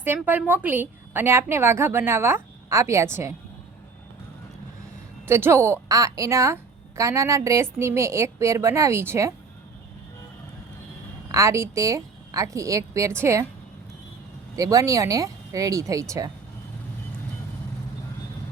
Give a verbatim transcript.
Sample મોકલી અને આપને વાઘા બનાવવા આપ્યા છે. તો જુઓ, આ એના કાનાના ડ્રેસની મેં એક પેર બનાવી છે. આ રીતે આખી એક પેર છે તે બની અને રેડી થઈ છે.